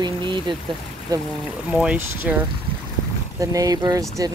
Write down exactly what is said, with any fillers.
We needed the, the moisture. The neighbors didn't